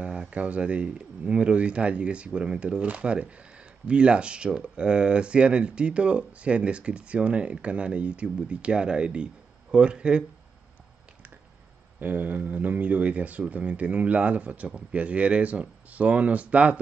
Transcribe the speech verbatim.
a causa dei numerosi tagli che sicuramente dovrò fare. Vi lascio eh, sia nel titolo sia in descrizione il canale YouTube di Chiara e di Jorge. Eh, non mi dovete assolutamente nulla, lo faccio con piacere. Son, sono stato